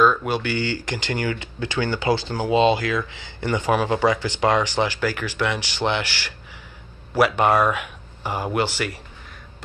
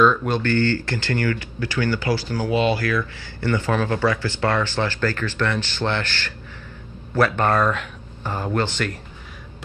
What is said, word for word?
will be continued between the post and the wall here in the form of a breakfast bar slash baker's bench slash wet bar. Uh, we'll see.